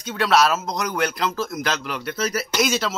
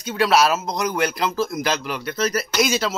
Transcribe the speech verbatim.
কি ভিডিও আমরা আরম্ভ করি ওয়েলকাম টু ইমদাদ ব্লগ। দেখো এই যেটা